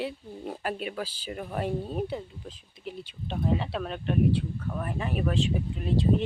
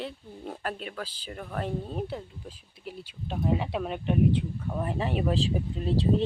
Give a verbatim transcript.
আগের বছর হয়নি, তো দু বছর থেকে লিচুটা হয় না, তেমন একটা লিচু খাওয়া হয় না। এবছর একটু লিচু